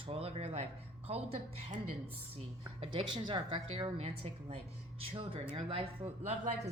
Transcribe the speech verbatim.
control of your life. Codependency. Addictions are affecting your romantic life. Children, your life, love life is